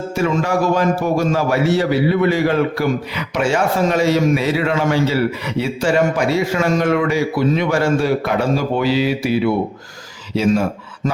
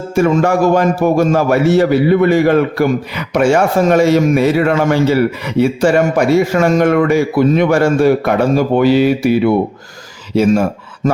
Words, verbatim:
ത്തിൽ ഉണ്ടാകുവാൻ പോകുന്ന വലിയ വെല്ലുവിളികൾക്കും പ്രയാസങ്ങളെയും നേരിടണമെങ്കിൽ ഇത്തരം പരീക്ഷണങ്ങളുടെ കുഞ്ഞുപരന്ത് കടന്നുപോയേ തീരൂ എന്ന്